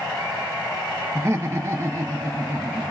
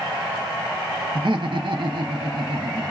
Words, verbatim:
Ha ha ha ha ha ha.